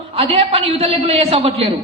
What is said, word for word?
అదే పని యువత లెగ్గులో చేసి అవ్వట్లేరు.